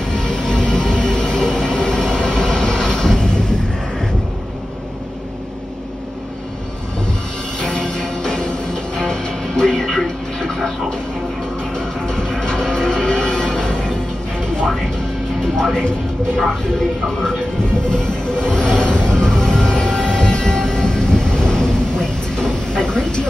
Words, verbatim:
Re-entry successful. Warning. Warning. Proximity alert. Wait. A great deal